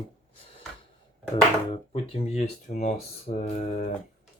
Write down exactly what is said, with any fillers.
Потім є у нас